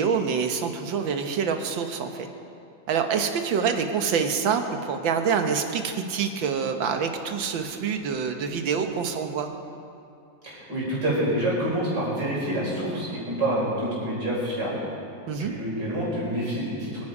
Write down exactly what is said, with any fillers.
mais sans toujours vérifier leurs sources, en fait. Alors, est-ce que tu aurais des conseils simples pour garder un esprit critique, heu, bah, avec tout ce flux de de vidéos qu'on s'envoie? Oui, tout à fait. Déjà, commence par vérifier la source et compare avec d'autres médias fiables. Tu Mmh. peux également te méfier des titres